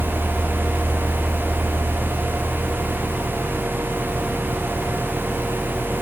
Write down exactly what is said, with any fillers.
(no speech)